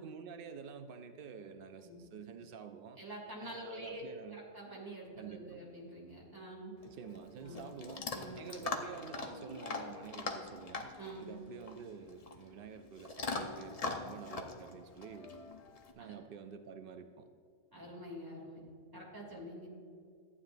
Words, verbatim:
முன்னாடியே அதெல்லாம் பண்ணிட்டு நாங்க செ செ செஞ்சு சாப்பிடுவோம். எல்லா அ அது தன்னாலயே அப்படியே நாங்க கரெக்ட்டா பண்ணி எடுத்துறது கண்டிப்பா. அப்டின்றீங்க. ஆ. நிச்சயமா. செஞ்சு சாப்பிடுவோம். எங்களுக்கு அப்படியே வந்து நான் சொல்லுவேன் என் மனைவிகிட்ட சொல்லுவேன். இது ஆ. அப்படியே வந்து நம்ம விநாயகர் கோயில்ல சாப்பிடுறது ரொம்ப நல்லாருக்கு அப்படின்னு சொல்லி, நாங்க அப்படியே வந்து பரிமாறிப்போம். அருமைங்க, அருமை. கரெக்ட்டா சொன்னீங்க.